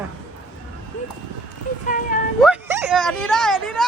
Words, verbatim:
พี่ชายอันนี้ได้อันนี้ได้